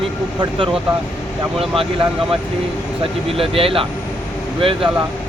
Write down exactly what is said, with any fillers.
खूप खडतर होता, त्यामुळे मागील हंगामातली ऊसाची बिलं द्यायला वेळ झाला.